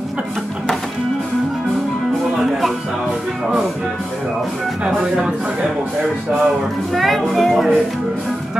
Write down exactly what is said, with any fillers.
Every style or